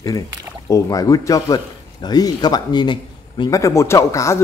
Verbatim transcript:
Đây này. Oh my good job vật. Đấy các bạn nhìn này, mình bắt được một chậu cá rồi.